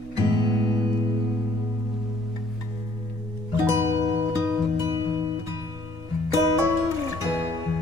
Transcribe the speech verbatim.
(no speech)